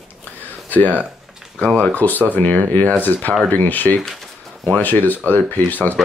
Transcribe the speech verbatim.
So yeah, got a lot of cool stuff in here. It has this power drinking shake. I want to show you this other page talks about